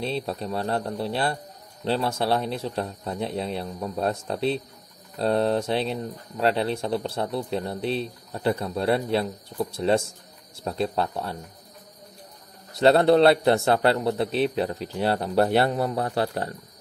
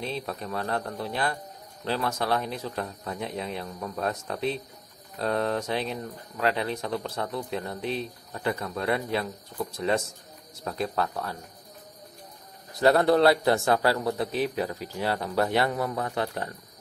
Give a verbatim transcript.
Ini bagaimana tentunya masalah ini sudah banyak yang yang membahas, tapi eh, saya ingin meradali satu persatu biar nanti ada gambaran yang cukup jelas sebagai patokan. Silakan untuk like dan subscribe Rumput Teki biar videonya tambah yang memanfaatkan.